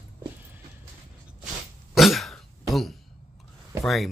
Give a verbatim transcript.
Boom. Frame.